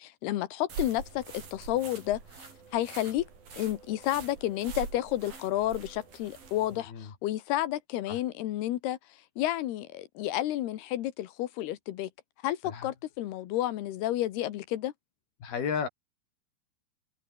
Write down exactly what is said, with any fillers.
لمّا تحُط لنَفْسك التصوُّر ده، هيخلّيك إن يساعدك إن أنت تاخُد القرار بشكل واضح، إمم، ويساعدك صح. كمان إن أنت يعني يقلِّل من حِدِّة الخوف والارتباك. هل الح فكّرت في الموضوع من الزاوية دي قبل كده؟ الحقيقة